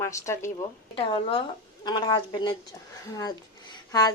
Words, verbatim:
মাছটা দিব। এটা হলো আমার হাজবেন্ডের হাজ